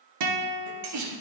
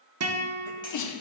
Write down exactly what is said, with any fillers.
(no speech)